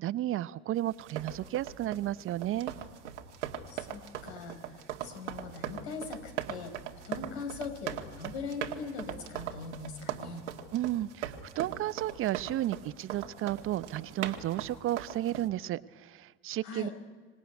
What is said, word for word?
ダニやホコリも取り除きやすくなりますよね。そっか、そのダニ対策って布団乾燥機はどのぐらいの頻度で使うといいんですかね。うん、布団乾燥機は週に一度使うとダニの増殖を防げるんです。湿気はい。